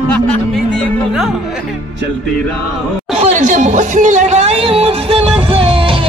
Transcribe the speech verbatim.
चलती राहों पर जब उसने लड़ाई मुझसे